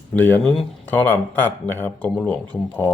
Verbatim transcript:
เหรียญทองหลางตัดนะครับกรมหลวงชุมพร